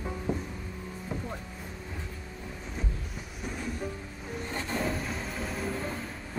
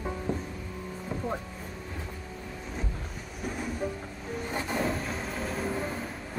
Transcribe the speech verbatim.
Support.